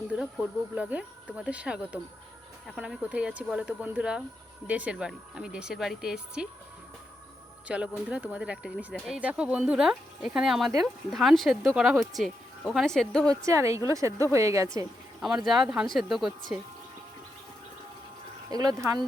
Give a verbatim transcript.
বন্ধুরা ফোরবো ব্লগে তোমাদের স্বাগতম। এখন আমি কোথায় যাচ্ছি বলো তো বন্ধুরা? দেশের বাড়ি। আমি দেশের বাড়িতে এসেছি। চলো বন্ধুরা তোমাদের একটা জিনিস দেখো। এই দেখো বন্ধুরা, এখানে আমাদের ধান সেদ্ধ করা হচ্ছে। ওখানে সেদ্ধ হচ্ছে আর এইগুলো সেদ্ধ হয়ে গেছে। আমার যা ধান সেদ্ধ করছে, এগুলো ধান